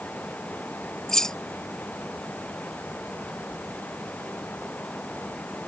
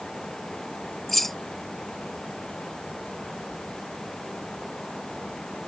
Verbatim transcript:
(no speech)